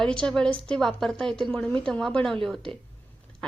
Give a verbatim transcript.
दिवाळीच्या वेळेस ते वापरता येतील म्हणून मी तेव्हा बनवले होते.